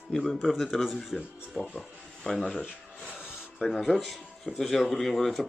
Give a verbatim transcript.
Nie byłem pewny, teraz już wiem. Spoko. Fajna rzecz. Fajna rzecz. Chociaż ja ogólnie wolę to